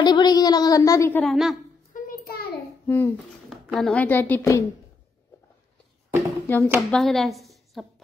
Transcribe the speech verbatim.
बड़ी बड़ी की जगह गंदा दिख रहा है ना। हम्म टिफिन जो हम चब्बा के